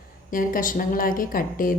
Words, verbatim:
ഞാൻ കഷ്ണങ്ങളാക്കി കട്ട് ചെയ്ത്